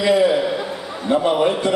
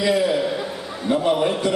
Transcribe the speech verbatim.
ನಮ್ಮ ರೈತರ